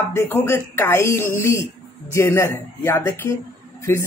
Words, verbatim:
आप देखोगे Kylie Jenner है, याद रखिए। फिर